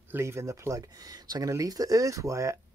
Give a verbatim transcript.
leaving the plug. So I'm going to leave the earth wire